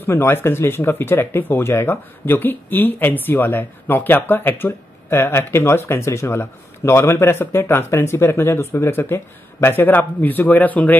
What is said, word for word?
उसमें noise cancellation का feature active हो जाएगा, जो कि ई एन सी वाला है, ना कि आपका एक्चुअल एक्टिव नॉइज कैंसिलेशन वाला। नॉर्मल पे रख सकते हैं, ट्रांसपेरेंसी पे रखना चाहें तो उस पर भी रख सकते हैं। वैसे अगर आप म्यूजिक वगैरह सुन रहे हैं